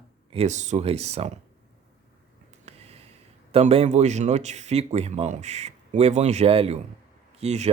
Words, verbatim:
ressurreição. Também vos notifico, irmãos, o Evangelho que já